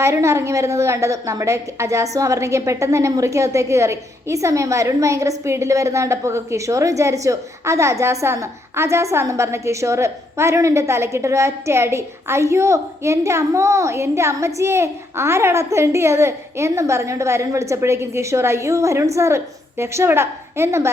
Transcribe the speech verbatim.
വരുൺ ഇറങ്ങി വരുന്നത് കണ്ടത് നമ്മുടെ അജാസും അപർണയ്ക്കും പെട്ടെന്ന് തന്നെ മുറിക്കകത്തേക്ക് കയറി. ഈ സമയം വരുൺ ഭയങ്കര സ്പീഡിൽ വരുന്ന കണ്ടപ്പോൾ കിഷോർ വിചാരിച്ചു അത് അജാസാന്ന്. അജാസാന്നും പറഞ്ഞ കിഷോർ വരുണിൻ്റെ തലക്കിട്ടൊരു ഒറ്റയടി. അയ്യോ എൻ്റെ അമ്മോ, എൻ്റെ അമ്മച്ചിയെ ആരാടാ തെണ്ടിയത് എന്നും പറഞ്ഞുകൊണ്ട് വരുൺ വിളിച്ചപ്പോഴേക്കും കിഷോർ അയ്യോ വരുൺ സാറ് രക്ഷപ്പെടാം എന്നും